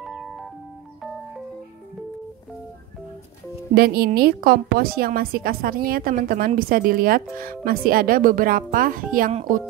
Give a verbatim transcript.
Dan ini kompos yang masih kasarnya ya teman-teman, bisa dilihat masih ada beberapa yang utuh